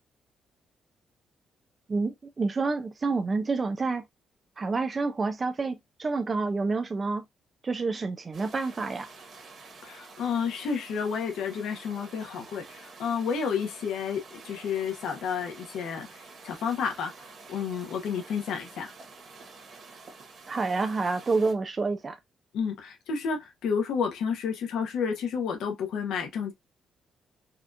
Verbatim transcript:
嗯，你说像我们这种在海外生活，消费这么高，有没有什么就是省钱的办法呀？嗯，确实，我也觉得这边生活费好贵。嗯，我有一些就是小的一些小方法吧，嗯，我跟你分享一下。好呀，好呀，多跟我说一下。嗯，就是比如说我平时去超市，其实我都不会买正